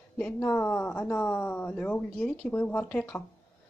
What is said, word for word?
لان انا العوول ديالي كيبغيوها رقيقه،